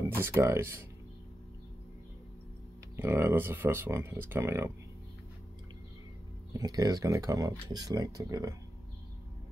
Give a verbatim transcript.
Disguise. Alright, that's the first one. It's coming up. Okay, it's gonna come up. It's linked together.